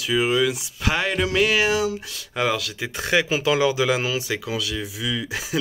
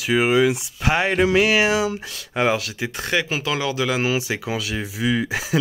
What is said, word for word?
sur Spider-Man. Alors j'étais très content lors de l'annonce et quand j'ai vu